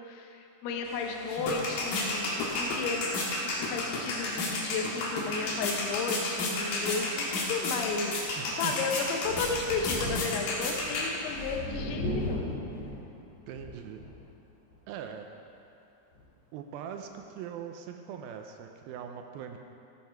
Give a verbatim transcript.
manhã, tarde, noite, porque faz sentido dia sempre manhã, tarde, noite, e tudo mais. Sabe, eu tô totalmente perdida, na verdade. Eu não sei fazer de jeito nenhum. Entendi. É, o básico que eu sempre começo é criar uma planilha.